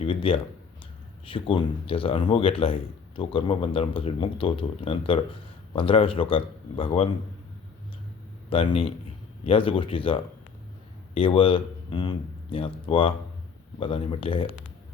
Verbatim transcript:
ही विद्या शिकून त्याचा अनुभव घेतला आहे तो कर्मबंधनापासून मुक्त होतो. नंतर पंधराव्या श्लोकात भगवंतांनी याच गोष्टीचा एव ज्ञात्वा पदाने म्हटले आहे.